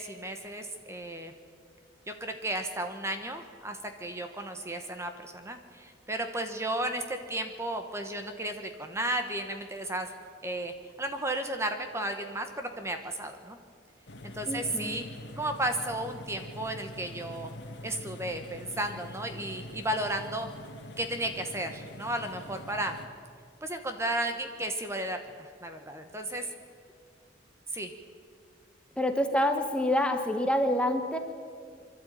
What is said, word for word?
y meses, eh, yo creo que hasta un año, hasta que yo conocí a esta nueva persona. Pero pues yo en este tiempo, pues yo no quería salir con nadie, no me interesaba eh, a lo mejor ilusionarme con alguien más por lo que me ha pasado, ¿no? Entonces sí, como pasó un tiempo en el que yo estuve pensando, ¿no? Y, y valorando qué tenía que hacer, ¿no? A lo mejor para, pues, encontrar a alguien que sí valiera la pena, la verdad. Entonces, sí. Pero tú estabas decidida a seguir adelante